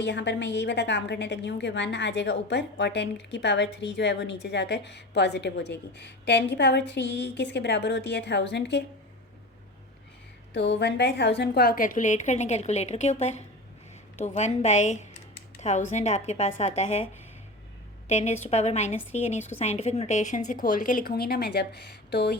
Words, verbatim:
यहाँ पर मैं यही वाला काम करने लगी हूँ कि वन आ जाएगा ऊपर और टेन की पावर थ्री जो है वो नीचे जाकर पॉजिटिव हो जाएगी। टेन की पावर थ्री किसके बराबर होती है, थाउजेंड के। तो वन बाय थाउजेंड को आप कैलकुलेट कर लें कैलकुलेटर के ऊपर। तो वन बाय थाउजेंड आपके पास आता है ten raise to power minus three, यानी इसको साइंटिफिक नोटेशन से खोल के लिखूँगी ना मैं जब, तो